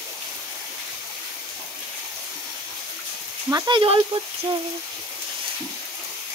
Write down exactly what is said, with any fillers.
মাথায় জল পড়ছে।